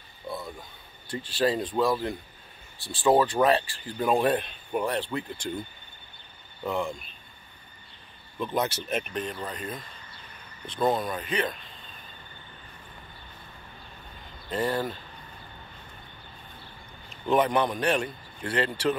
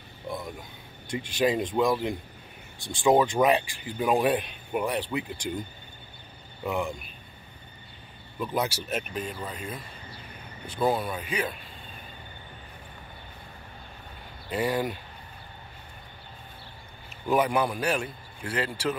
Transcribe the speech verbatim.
Uh, Teacher Shane is welding some storage racks. He's been on that for the last week or two. Um, look like some X bed right here. It's growing right here. And look like Mama Nellie is heading to the